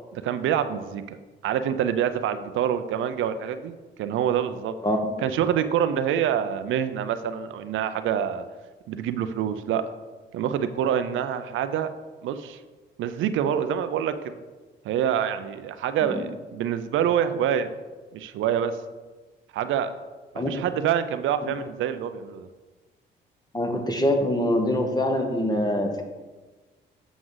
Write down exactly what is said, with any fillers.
ده كان بيلعب مزيكا. عارف انت اللي بيعزف على الجيتار والكمانجا والحاجات دي، كان هو ده بالظبط. اه. كانش واخد الكرة ان هي مهنة مثلا او انها حاجة بتجيب له فلوس، لا، كان واخد الكرة انها حاجة، بص، مزيكا برضه زي ما بقول لك كده. هي يعني حاجة بالنسبة له هي هواية، مش هواية بس، حاجة مفيش حد فعلا كان بيعرف يعمل زي اللي هو بيعمله ده. انا كنت شايف ان رونالدينو فعلا